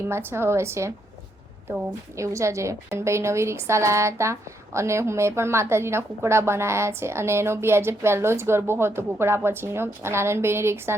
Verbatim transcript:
એમાં છ હવે છે. તો એવું છે. આજે ભાઈ નવી રિક્ષા લાવ્યા હતા અને મેં પણ માતાજીના કુકડા બનાવ્યા છે અને એનો બી આજે પહેલો જ ગરબો હતો કુકડા પછીનો. અને આનંદભાઈની રિક્ષા